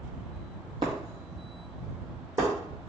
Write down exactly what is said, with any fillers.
(no speech)